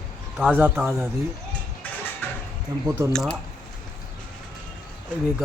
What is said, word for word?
తాజా తాజాది తెంపుతున్నా. ఇవి